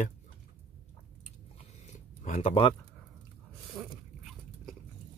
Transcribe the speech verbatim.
Mantap banget.